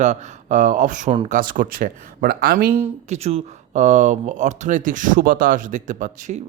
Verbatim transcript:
একটা অপশন কাজ করছে, বাট আমি কিছু অর্থনৈতিক সুবাতাস দেখতে পাচ্ছি।